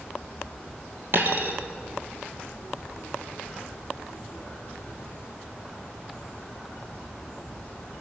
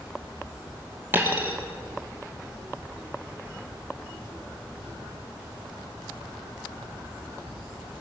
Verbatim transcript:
(no speech)